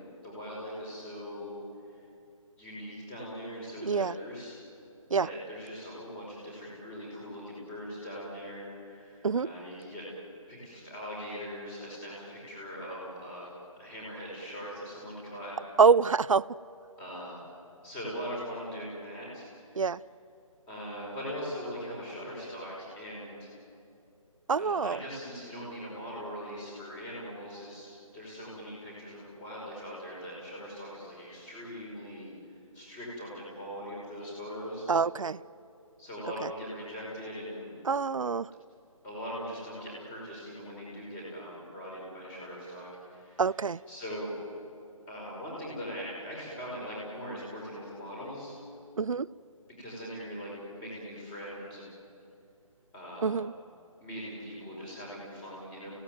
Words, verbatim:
the wildlife is so unique down there, so Yeah. diverse Yeah. that there's just a whole bunch of different really cool looking birds down there. Mhm. Uh, you can get pictures of alligators. I snapped a picture of uh, a hammerhead shark that someone caught. Oh, wow. Um, so there's a lot of fun doing that. Yeah. Uh, but I also like have a Shutterstock, and uh, I Oh. guess since you don't need a model release for animals, it's there's so many pictures of wildlife out there that Shutterstock is like extremely strict on the quality of those photos. Okay. So a lot of Okay. them get rejected, and Oh. a lot of them just don't get purchased even when they do get um, brought in by Shutterstock. Okay. So uh, one thing that I actually found I like more is working with models, Mhm. because then you're like making new friends and uh, Mhm. meeting people, just having fun, you know.